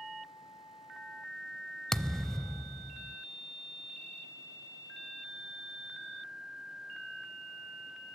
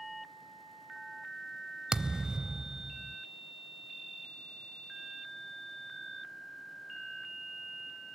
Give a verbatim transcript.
(no speech)